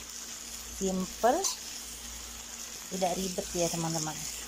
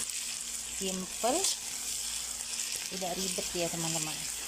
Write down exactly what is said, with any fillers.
simple, tidak ribet ya teman-teman.